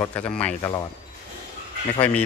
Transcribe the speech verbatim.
รถก็จะใหม่ตลอดไม่ค่อยมี